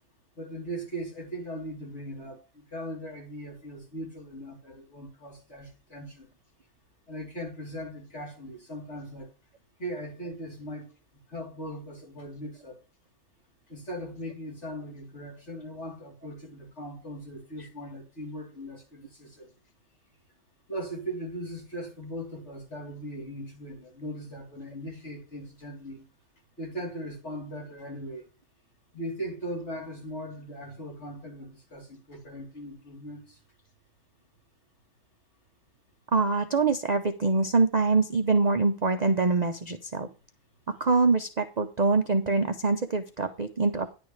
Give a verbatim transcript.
But in this case, I think I'll need to bring it up. The calendar idea feels neutral enough that it won't cause ten- tension, and I can present it casually. Sometimes, like, "Hey, I think this might help both of us avoid mix-up." Instead of making it sound like a correction, I want to approach it with a calm tone so it feels more like teamwork and less criticism. Plus, if it reduces stress for both of us, that would be a huge win. I've noticed that when I initiate things gently, they tend to respond better anyway. Do you think tone matters more than the actual content when discussing co-parenting improvements? Uh, tone is everything, sometimes even more important than the message itself. A calm, respectful tone can turn a sensitive topic into a